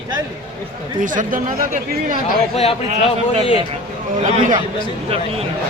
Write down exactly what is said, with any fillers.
એ સરદાર ના હતા કે પીવી ના હતા? ભાઈ આપણી છ બોરી